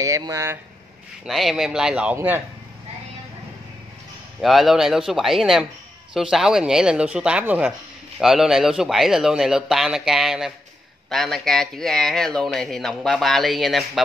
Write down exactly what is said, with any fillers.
Em nãy em em lai lộn ha. Rồi lô này lô số bảy anh em. Số sáu em nhảy lên lô số tám luôn ha. Rồi lô này lô số bảy là lô này lô Tanaka anh em. Tanaka chữ A ha. Lô này thì nòng ba mươi ba ly nha anh em.